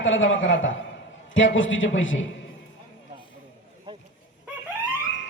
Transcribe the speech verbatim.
त्याला जमा करा आता त्या कुस्तीचे पैसे